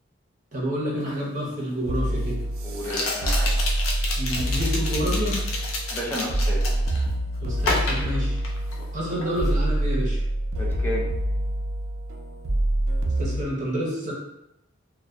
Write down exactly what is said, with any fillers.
طب اقول لك انا حاجات بقى في الجغرافيا كده. قول يا باشا. في الجغرافيا باشا انا اقتصاد. اقتصاد ماشي. اصغر دوله في العالم ايه يا باشا؟ فاتيكان. استاذ انت مدرس